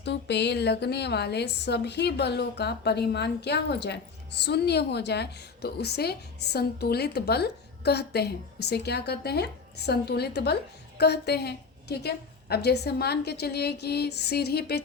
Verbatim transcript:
वस्तु पे लगने वाले सभी बलों का परिमाण क्या हो जाए, शून्य हो जाए, तो उसे संतुलित बल कहते हैं। उसे क्या कहते हैं, संतुलित बल कहते हैं। ठीक है। अब जैसे मान के चलिए कि सीढ़ी पे